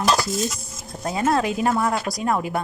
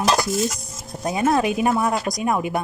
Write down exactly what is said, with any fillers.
ang cheese. At ayan na, ready na mga kakusina, o diba?